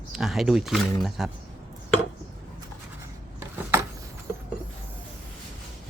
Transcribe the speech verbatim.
อ่ะให้ดูอีกทีนึงนะครับ